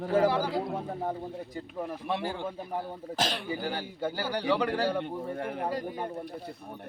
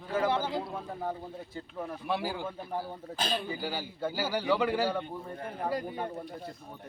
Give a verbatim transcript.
మూడు వందల నాలుగు వందల చెట్లు మూడు వందల నాలుగు వందల చెట్లు భూమి అయితే నాలుగు నాలుగు వందల చెట్లు పోతాయి.